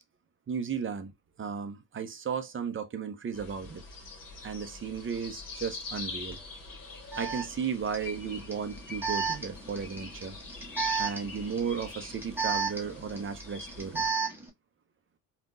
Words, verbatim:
New Zealand. Um, I saw some documentaries about it, and the scenery is just unreal. I can see why you would want to go there for adventure, and you're more of a city traveler or a natural explorer.